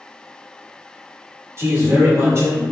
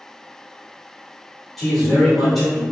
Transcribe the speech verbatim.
She is very much